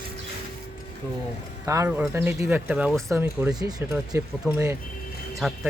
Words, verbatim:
তো তার অল্টারনেটিভ একটা ব্যবস্থা আমি করেছি, সেটা হচ্ছে প্রথমে ছাদটা